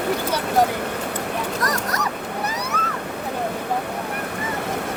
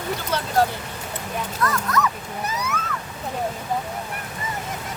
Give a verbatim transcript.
Duduk lagi tadi. Ya.